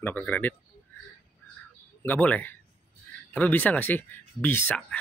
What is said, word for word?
dapat kredit? Nggak boleh. Tapi bisa nggak sih? Bisa.